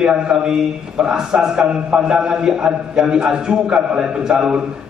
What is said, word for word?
Yang kami berasaskan pandangan yang diajukan oleh pencalon